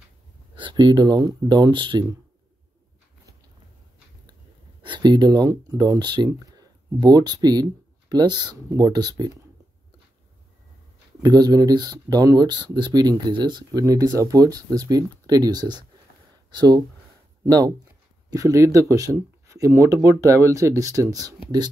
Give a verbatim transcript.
speed along downstream, speed along downstream, boat speed plus water speed. Because when it is downwards, the speed increases. When it is upwards, the speed reduces. So now, if you read the question, a motorboat travels a distance. Distance